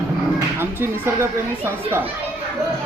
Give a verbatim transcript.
आमची निसर्गप्रेमी संस्था